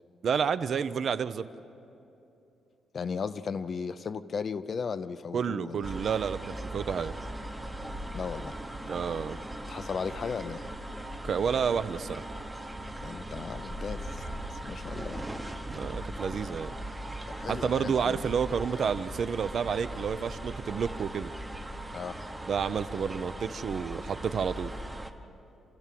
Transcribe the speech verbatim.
لا لا عادي زي الفولي العاديه بالظبط. يعني قصدي كانوا بيحسبوا الكاري وكده ولا بيفوتوا كله ولا؟ كله لا لا لا مش بيفوتوا حاجه. لا والله. آه. اتحسب عليك حاجة ولا ايه؟ ك- ولا واحده الصراحه. انت ممتاز، بس ما شاء الله. آه، كانت لذيذه يعني. حلو حتى برضو حلو. عارف اللي هو قانون بتاع السيرفر لو اتلعب عليك اللي هو ما ينفعش تنط تبلوك وكده، اه ده عملته برضه ما نطيتش وحطيتها على طول.